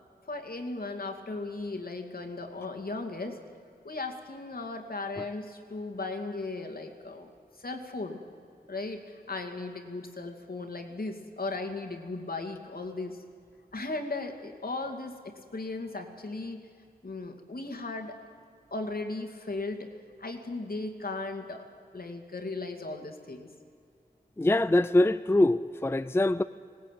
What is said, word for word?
For anyone after we like uh, in the uh, youngest, we asking our parents to buying a like uh, cell phone, right? I need a good cell phone like this, or I need a good bike, all this. And uh, all this experience actually, mm, we had already felt. I think they can't uh, like realize all these things. Yeah, that's very true. For example,